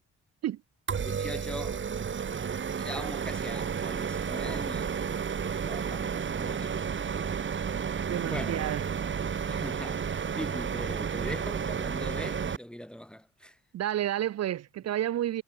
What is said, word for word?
Quindi Gio, vediamo che siamo quando si sveglia. Bueno, Demasiado. sí, pero te dejo porque ando de tengo que ir a trabajar. Dale, dale, pues, que te vaya muy bien.